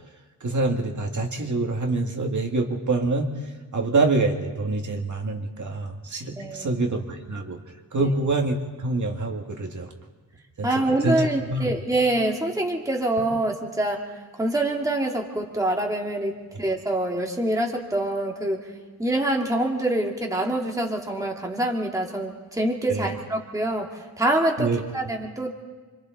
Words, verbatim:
그 사람들이 다 자체적으로 하면서 외교 국방은 아부다비가 이제 돈이 제일 많으니까 실 네. 석유도 많이 나고 그 네. 국왕이 대통령하고 그러죠. 전체 아 전체 오늘 국방을. 이렇게 예 선생님께서 진짜 건설 현장에서 그것도 아랍에미리트에서 열심히 일하셨던 그 일한 경험들을 이렇게 나눠 주셔서 정말 감사합니다. 전 재밌게 잘 네. 들었고요. 다음에 또 네. 기회가 되면 또